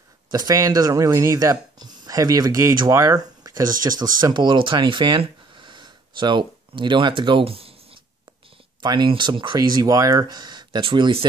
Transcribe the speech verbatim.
The fan doesn't really need that heavy of a gauge wire because it's just a simple little tiny fan. So you don't have to go finding some crazy wire that's really thick.